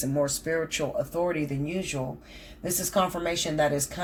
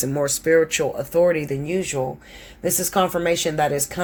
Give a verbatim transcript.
and more spiritual authority than usual. This is confirmation that is coming.